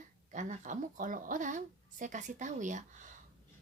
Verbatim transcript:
Karena kamu kalau orang, saya kasih tahu ya,